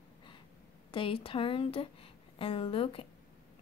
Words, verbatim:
They turned and looked